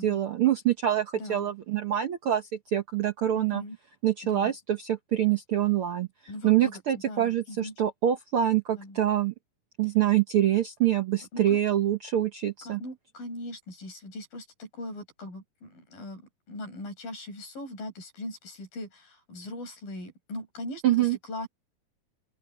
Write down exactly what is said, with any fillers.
ездила. Ну, сначала я хотела Так. в нормальный класс идти, а когда корона Мгм. Да. началась, то всех перенесли онлайн. Ну, Но мне, вот вот, кстати, да, кажется, конечно. что оффлайн Да. как-то, не знаю, интереснее, Ну, ка быстрее, лучше ка учиться. ну, конечно, здесь здесь просто такое вот как бы, м, э, на на чаше весов, да. То есть, в принципе, если ты взрослый, ну, конечно, вот если Мгм. класс